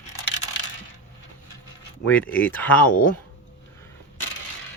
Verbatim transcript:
with a towel